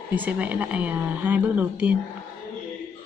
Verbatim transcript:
Mình sẽ vẽ lại hai bước đầu tiên.